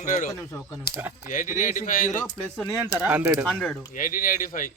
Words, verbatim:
ఒక్క నిమిషం ఒక్క నిమిషం ఎయిటీన్ ఎయిటీ ఫైవ్ ప్లస్ నీ అంటారా hundred hundred eighteen eighty five